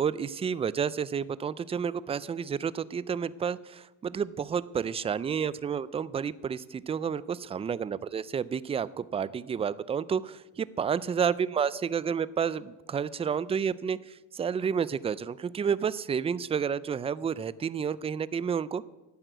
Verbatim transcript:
और इसी वजह से सही बताऊँ तो जब मेरे को पैसों की ज़रूरत होती है तब मेरे पास मतलब बहुत परेशानी है या फिर मैं बताऊँ बड़ी परिस्थितियों का मेरे को सामना करना पड़ता है। जैसे अभी की आपको पार्टी की बात बताऊँ तो ये पाँच हज़ार भी मासिक अगर मेरे पास खर्च रहा हूँ तो ये अपने सैलरी में से खर्च रहा हूँ क्योंकि मेरे पास सेविंग्स वग़ैरह जो है वो रहती नहीं है और कहीं न कहीं मैं उनको